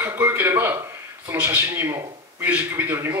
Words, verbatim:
かっこよければその写真にもミュージックビデオにも